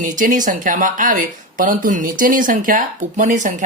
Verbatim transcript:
નીચેની સંખ્યામાં આવે, પરંતુ નીચેની સંખ્યા ઉપરની સંખ્યા